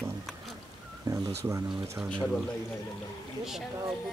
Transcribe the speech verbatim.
May Allah subhanahu wa ta'ala.